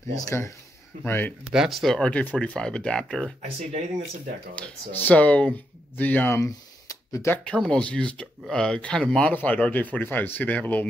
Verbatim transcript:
These guys, right? That's the R J forty-five adapter. I saved anything that's a deck on it. So, so the um, the deck terminals used uh, kind of modified R J forty-five. See, they have a little